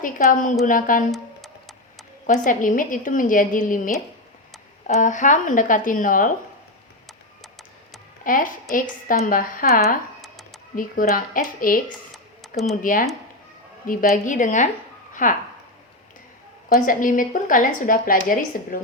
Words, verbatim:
Ketika menggunakan konsep limit itu menjadi limit uh, H mendekati nol, f(x) tambah H dikurang fx, kemudian dibagi dengan H. Konsep limit pun kalian sudah pelajari sebelumnya.